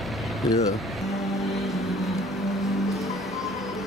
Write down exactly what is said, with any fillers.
Yeah.